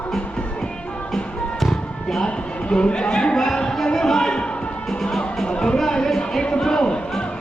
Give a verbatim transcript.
จัดโยนจากผู้บาลยังไม่ผ่านประตูได้เล่นเอ็กซ์โต